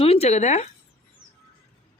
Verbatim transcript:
చూపించా కదా